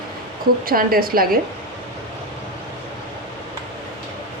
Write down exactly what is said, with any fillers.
खूप छान टेस्ट लागेल.